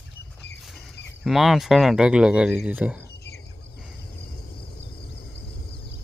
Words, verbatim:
માણસોનો ઢગલો કરી દીધો.